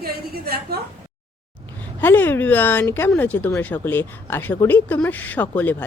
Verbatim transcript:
Hello everyone, কেমন আছো তোমরা সকলে? আশা করি তোমরা সকলে ভালো।